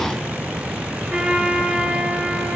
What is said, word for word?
(no speech)